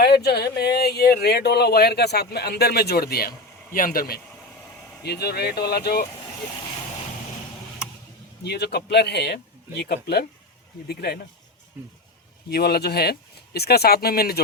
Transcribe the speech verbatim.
wire जो है मैं ये रेड वाला वायर का साथ में अंदर में जोड़ दिया, ये अंदर में ये जो रेड वाला जो ये जो कपलर है, ये कपलर ये दिख रहा है ना, ये वाला जो है इसका साथ में मैंने